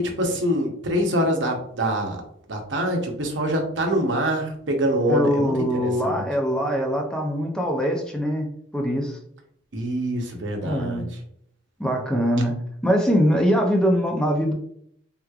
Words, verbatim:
tipo assim, três horas da, da, da tarde, o pessoal já tá no mar, pegando É onda, é muito lá, é interessante. lá, é lá, tá muito ao leste, né? Por isso. Isso, É, verdade. bacana. Mas assim, e a vida no- na vida?